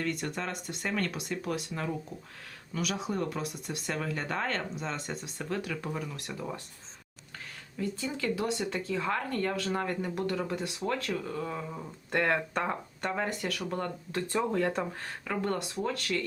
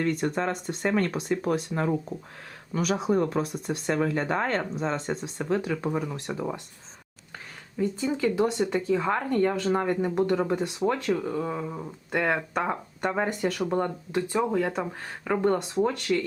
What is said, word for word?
Дивіться, от зараз це все мені посипалося на руку. Ну, жахливо просто це все виглядає. Зараз я це все витру і повернуся до вас. Відтінки досить такі гарні, я вже навіть не буду робити сводчі. Та, та версія, що була до цього, я там робила сводчі.